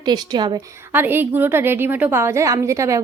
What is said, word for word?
Tasty হবে। আর এই গুঁড়োটা রেডিমেডও পাওয়া যায়, আমি যেটা